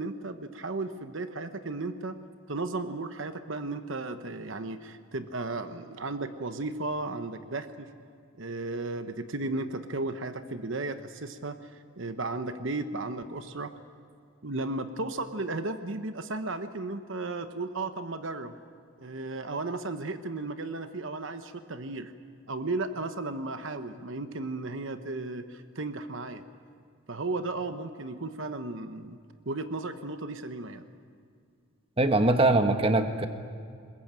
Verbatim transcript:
انت بتحاول في بدايه حياتك ان انت تنظم امور حياتك بقى، ان انت ت- يعني تبقى عندك وظيفه، عندك دخل، آه، بتبتدي ان انت تكون حياتك في البدايه، تاسسها، آه، بقى عندك بيت، بقى عندك اسره. لما بتوصل للاهداف دي بيبقى سهل عليك ان انت تقول اه طب ما اجرب، آه، او انا مثلا زهقت من المجال اللي انا فيه، او انا عايز شويه تغيير، او ليه لا مثلا ما احاول، ما يمكن هي ت- تنجح معايا. فهو ده اه ممكن يكون فعلا وجهة نظرك في النقطة دي سليمة يعني. طيب عامة أنا لما كانك